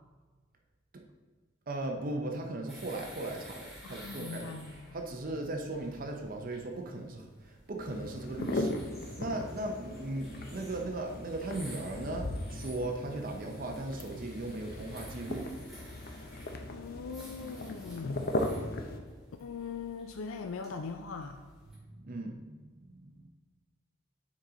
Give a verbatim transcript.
呃，不不，他可能是后来后来查的，他是后来查的，他只是在说明他在厨房，所以说不可能是不可能是这个律师。那那嗯，那个那个那个他女儿呢说他去打电话，但是手机里又没有通话记录。嗯，所以他也没有打电话。嗯。